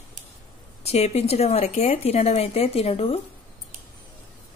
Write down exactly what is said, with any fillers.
చేపించడం వరకే, తినడం అయితే తినడు.